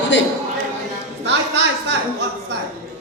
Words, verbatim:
Stay, stay, stay. What? Stay.